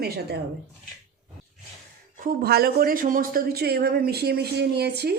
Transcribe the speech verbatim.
মেশাতে হবে। খুব ভালো করে সমস্ত কিছু এইভাবে মিশিয়ে মিশিয়ে নিয়েছি।